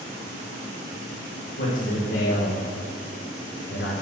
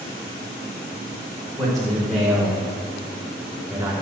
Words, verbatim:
Went to the Dale, but I